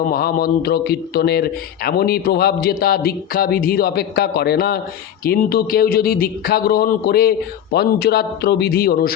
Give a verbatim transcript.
মহামন্ত্র কীর্তনের এমনই প্রভাব যে তা দীক্ষা বিধির অপেক্ষা করে না। কিন্তু কেউ যদি দীক্ষা গ্রহণ করে পঞ্চরাত্র বিধি অনুসরণ